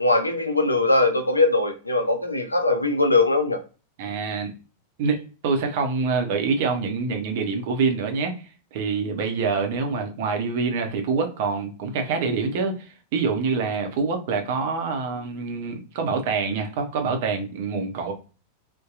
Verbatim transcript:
Ngoài cái VinWonder ra thì tôi có biết rồi, nhưng mà có cái gì khác là VinWonder không nhỉ? À, tôi sẽ không gợi ý cho ông những những những địa điểm của Vin nữa nhé. Thì bây giờ nếu mà ngoài đi Vin ra thì Phú Quốc còn cũng khá khá địa điểm chứ. Ví dụ như là Phú Quốc là có có bảo tàng nha, có có bảo tàng nguồn cội